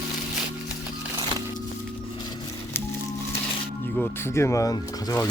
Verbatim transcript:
이거 두 개만 가져가겠습니다.